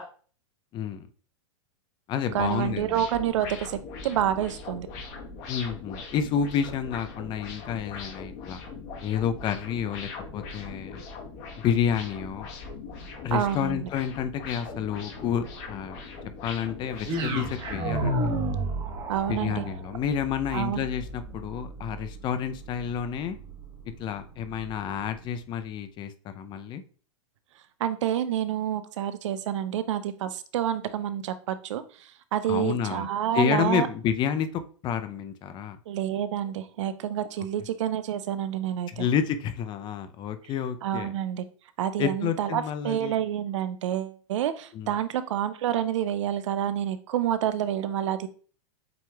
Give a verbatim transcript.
హ్మ్. అదే కానివ్వండి, బావుందిది. రోగనిరోధక శక్తి బాగా ఇస్తుంది. హుహు. ఈ సూప్ విషయం గాకుండా ఇంకా ఏదైనా ఇట్లా ఏదో కర్రీయో లేకపోతే బిర్యానీయో అవునండి. రెస్టారెంట్‌లో ఏంటంటే కే అసలు కూ ఆహ్, చెప్పాలంటే వెజిటబుల్స్ ఎక్కువెయ్యరండి అవునండి. బిర్యానీలో. మీరేమన్నా ఇంట్లో అవును. జేసినప్పుడు ఆ రెస్టారెంట్ స్టైల్‌లోనే ఇట్లా ఏమైనా యాడ్ చేసి మరి చేస్తారా మళ్ళీ? అంటే నేను ఒకసారి చేశానండి. నాది ఫస్ట్ వంటకం అని చెప్పొచ్చు. అది అవునా? చాలా చేయడమే బిర్యానీతో ప్రారంభించారా? లేదండి. ఏకంగా చిల్లీ ఓకే. చికెనే చేశానండి నేనైతే. చిల్లీ చికెనా? ఓకే. ఓకే. అవునండి. అది ఎంతలా ఎట్లొచ్చింది మళ్ళది? ఫెయిలయ్యిందంటే, హ్మ్. దాంట్లో కార్న్ ఫ్లోర్ అనేది వేయాలి కదా! నేను ఎక్కువ మోతాదులో వేయడం వల్ల అది